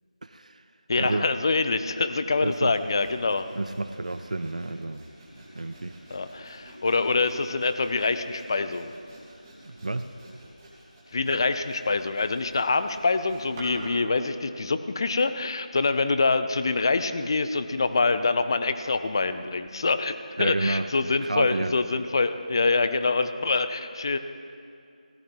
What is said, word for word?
Ja, Also, so ähnlich. So kann man das das sagen, ja, ist, genau. das macht halt auch Sinn, ne? Also, irgendwie. Ja. Oder, oder ist das in etwa wie Reichenspeisung? Was? Wie eine Reichenspeisung. Also nicht eine Abendspeisung, so wie, wie, weiß ich nicht, die Suppenküche, sondern wenn du da zu den Reichen gehst und die nochmal, da nochmal einen extra Hummer hinbringst. So, Ja, genau. so sinnvoll, Kaviar. so sinnvoll. Ja, ja, genau. Und mal schön